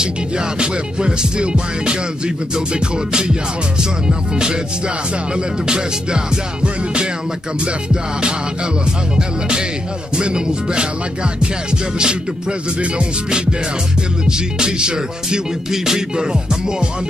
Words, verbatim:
chicken y'all flip. And still buying guns even though they call T I. Son, I'm from Bed-Stuy, now let the rest die. Burn it down like I'm Left Eye, I, Ella, Ella A, Minimal's bad. I got cats that'll shoot the president on speed down. Illa G t-shirt, Huey P. Rebirth. I'm all under